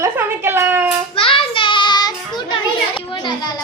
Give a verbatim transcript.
சமைக்கலாம் வாங்க.